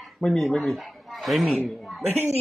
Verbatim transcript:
ไม่มีไม่มีไม่มีไม่มี